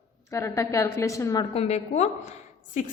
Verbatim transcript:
ಕರೆಕ್ಟಾಗಿ ಕ್ಯಾಲ್ಕುಲೇಷನ್ ಮಾಡ್ಕೊಬೇಕು. ಸಿಕ್ಸ್